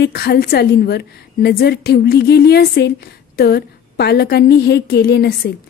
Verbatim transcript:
हालचालींवर नजर ठेवली गेली असेल तर पालकांनी हे केले नसेल.